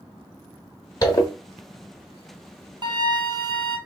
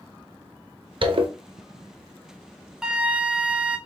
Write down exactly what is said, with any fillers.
(no speech)